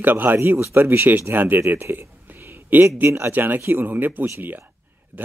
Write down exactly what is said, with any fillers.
कभार ही उस पर विशेष ध्यान देते थे। एक दिन अचानक ही उन्होंने पूछ लिया,